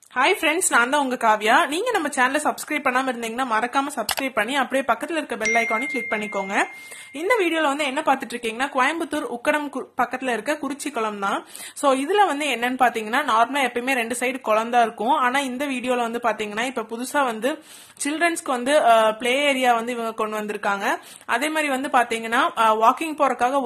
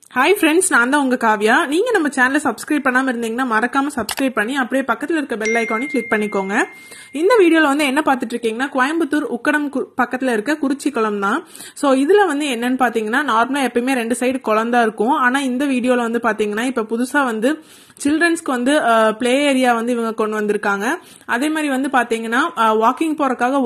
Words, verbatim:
Hi friends, நான் தான் உங்க காவ்யா. நீங்க நம்ம சேனலை சப்ஸ்கிரைப் பண்ணாம இருந்தீங்கன்னா மறக்காம சப்ஸ்கிரைப் பண்ணி அப்படியே பக்கத்துல இருக்க பெல் ஐக்கானையும் கிளிக் பண்ணிக்கோங்க. இந்த வீடியோல வந்து என்ன பாத்துட்டு இருக்கீங்கன்னா, கோயம்புத்தூர் உக்கடம் பக்கத்துல இருக்க குறிச்சி குளம் தான். சோ இதுல வந்து என்னன்னு பாத்தீங்கன்னா, நார்மலா எப்பயுமே ரெண்டு சைடு குளம் தான் இருக்கும். ஆனா இந்த வீடியோல வந்து பாத்தீங்கன்னா இப்ப புதுசா வந்து சில்ட்ரன்ஸ்க்கு வந்து பிளே ஏரியா வந்து இவங்க கொண்டு வந்திருக்காங்க. அதே மாதிரி வந்து பாத்தீங்கன்னா வாக்கிங் போறதுக்காக